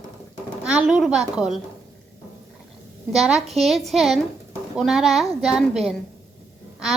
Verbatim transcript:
আলুর বাকল। যারা খেয়েছেন ওনারা জানবেন